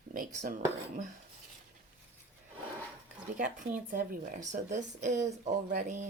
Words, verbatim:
make some room because we got plants everywhere. So this is already